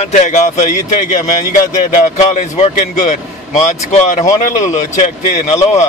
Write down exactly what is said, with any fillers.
Contact officer, you take care, man. You got that uh, Collins working good. Mod Squad Honolulu checked in. Aloha.